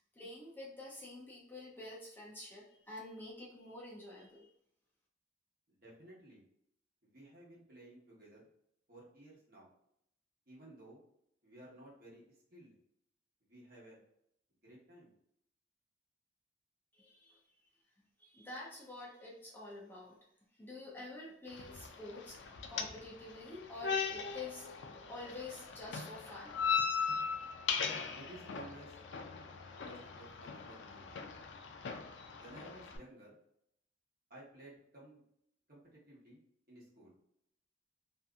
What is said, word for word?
Playing with the same people builds friendship and make it more enjoyable. Definitely, we have been playing together for years now. Even though we are not very skilled, we have a great time. That's what it's all about. Do you ever play sports competitively or it is always just for fun? It is always just for fun for me. When I was younger, I played com- competitively in school.